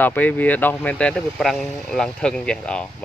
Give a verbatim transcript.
ไปvì đo men tên tới bị prang lăng thân vậy đó.